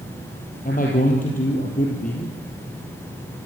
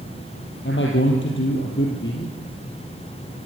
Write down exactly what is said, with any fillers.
Am I going to do a good deed?